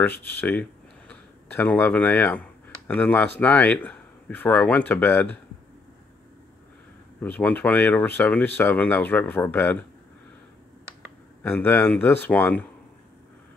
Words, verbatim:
First, see, ten eleven A M And then last night, before I went to bed, it was one twenty-eight over seventy-seven. That was right before bed. And then this one